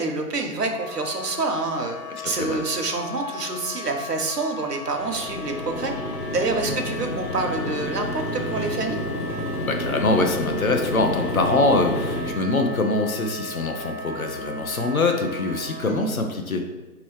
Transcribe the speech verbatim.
Développer une vraie confiance en soi, hein, heu. Tout à Ce fait, ouais. ce changement touche aussi la façon dont les parents suivent les progrès. D'ailleurs, est-ce que tu veux qu'on parle de l'impact pour les familles? Bah, carrément, ouais, ça m'intéresse. Tu vois, en tant que parent, euh, je me demande comment on sait si son enfant progresse vraiment sans notes et puis aussi comment s'impliquer.